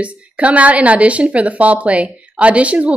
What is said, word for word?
Come out and audition for the fall play. Auditions will